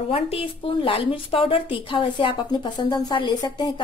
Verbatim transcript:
One teaspoon लाल मिर्च powder, तीखा वैसे आप अपने पसंद अनुसार ले सकते हैं।